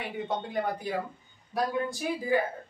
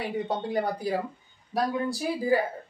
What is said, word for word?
ఏంటి pumping lemma theorem దాని గురించి